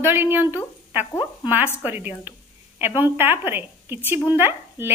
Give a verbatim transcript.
कदली नियंतु ताकू मास करि दियंतु एवं तापरे किछि बुंदा